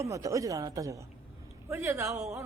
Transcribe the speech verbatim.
맞다. 어제 안 왔다 저거. 어제도